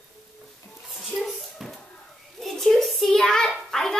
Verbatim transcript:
Did you, did you see that? I got